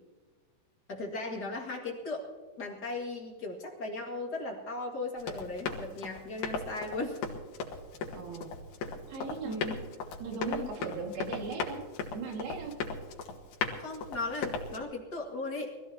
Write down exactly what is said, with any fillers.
Và thật ra thì đó là hai cái tượng bàn tay kiểu chắc vào nhau rất là to thôi, xong rồi ở đấy bật nhạc như Gangnam Style luôn. Ồ, hay đấy nhỉ. Nó giống có phải giống cái đèn led không? Cái màn led không? Không, nó là nó là cái tượng luôn ấy.